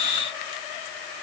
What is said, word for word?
(no speech)